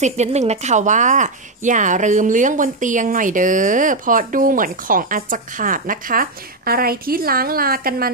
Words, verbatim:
สิบนิดหนึ่งนะคะว่าอย่าลืมเรื่องบนเตียงหน่อยเด้อเพราะดูเหมือนของอาจจะขาดนะคะอะไรที่ล้างลากันมา